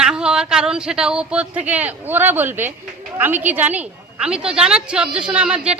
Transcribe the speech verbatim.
না হওয়ার কারণ সেটা ওপর থেকে ওরা বলবে, আমি কি জানি? আমি তো জানাচ্ছি অবজেকশন আমার যেটা